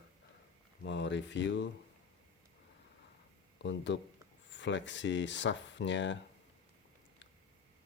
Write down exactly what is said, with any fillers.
mau review untuk fleksi shaftnya